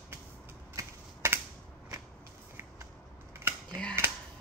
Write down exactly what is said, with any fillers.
Yeah.